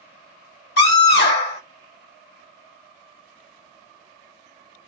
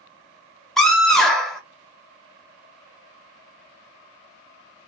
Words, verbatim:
(no speech)